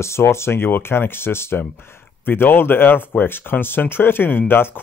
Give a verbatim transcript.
sourcing a volcanic system with all the earthquakes concentrating in that